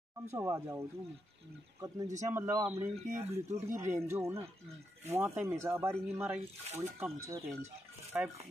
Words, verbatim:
हम से आवाज आओ तुम कतने जैसे मतलब हमने की ब्लूटूथ की रेंज हो ना वहाँ तक में अब आ रही हमारा थोड़ी कम से रेंज फाइव